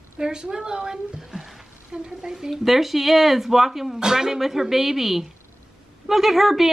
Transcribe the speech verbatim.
There's Willow and, and her baby. There she is, walking, running with her baby. Look at her being